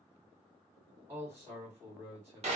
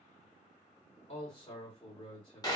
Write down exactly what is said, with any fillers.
All sorrowful roads have